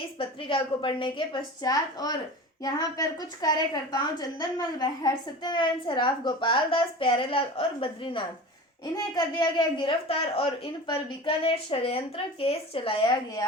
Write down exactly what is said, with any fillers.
इस पत्रिका को पढ़ने के पश्चात और यहाँ पर कुछ कार्यकर्ताओं चंदनमल बहर, सत्यनारायण सराफ, गोपाल दास, प्यारेलाल और बद्रीनाथ, इन्हें कर दिया गया गिरफ्तार और इन पर बीकानेर षड्यंत्र केस चलाया गया।